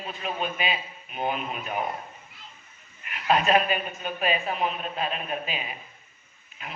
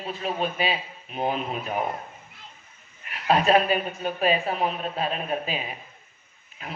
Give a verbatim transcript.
कुछ लोग बोलते हैं मौन हो जाओ। आप जानते हैं कुछ लोग तो ऐसा मौन व्रत धारण करते हैं